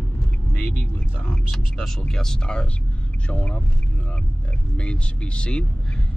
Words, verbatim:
maybe with um, some special guest stars showing up. Uh, that remains to be seen.